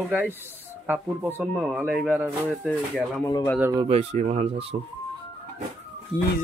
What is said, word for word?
guys কাপড় পছন্দ হলে এবার আর এতে গেলাম হলো বাজার করবো এসে মহান চাচ্ছ কি